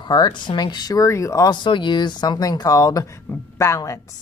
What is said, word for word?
part, make sure you also use something called balance.